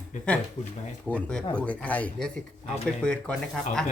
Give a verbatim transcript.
เปิดฝุ่นไหมพูดเปิดเปิดใกล้ๆเดี๋ยวสิเอาไปเปิดก่อนนะครับ